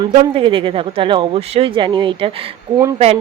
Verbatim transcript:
দমদম থেকে দেখে থাকো তাহলে অবশ্যই জানিও এটা কোন প্যান্ট